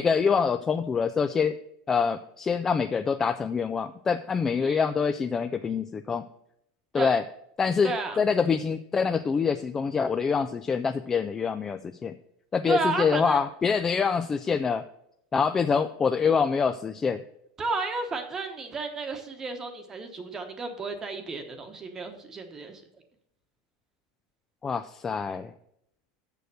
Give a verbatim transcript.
一个愿望有冲突的时候，先呃先让每个人都达成愿望，但按每一个愿望都会形成一个平行时空，对不对？对，但是在那个平行，在那个独立的时空下，我的愿望实现，但是别人的愿望没有实现。在别的世界的话，别、啊、人的愿望实现了，然后变成我的愿望没有实现。对啊，因为反正你在那个世界的时候，你才是主角，你根本不会在意别人的东西没有实现这件事情。哇塞！